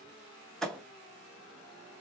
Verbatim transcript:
(no speech)